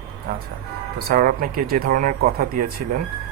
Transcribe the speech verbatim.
আচ্ছা, তো স্যার আপনাকে যে ধরনের কথা দিয়েছিলেন